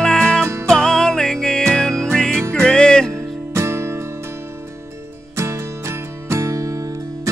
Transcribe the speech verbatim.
I'm falling in regret.